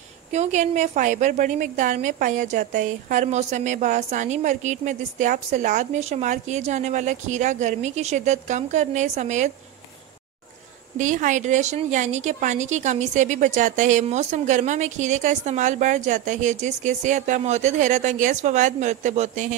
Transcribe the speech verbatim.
क्योंकि इनमें फ़ाइबर बड़ी मिकदार में पाया जाता है। हर मौसम में बआसानी मार्केट में दस्तयाब सलाद में शुमार किए जाने वाला खीरा गर्मी की शिद्दत कम करने समेत डिहाइड्रेशन यानी कि पानी की कमी से भी बचाता है। मौसम गर्मा में खीरे का इस्तेमाल बढ़ जाता है, जिसके सेहत पर मुतअद्दिद हैरत अंगेज़ फ़वाइद मरतब होते हैं।